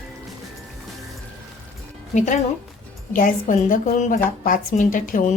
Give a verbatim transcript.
मित्रांनो, गॅस बंद करून बघा, पाच मिनिटं ठेवून